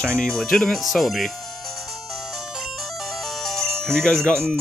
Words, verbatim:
Shiny legitimate Celebi. Have you guys gotten